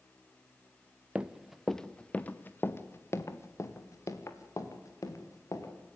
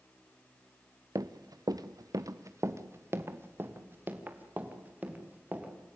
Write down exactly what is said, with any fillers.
(no speech)